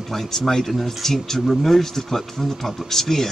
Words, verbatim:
complaints made in an attempt to remove the clip from the public sphere.